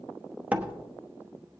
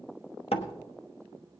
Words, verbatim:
(no speech)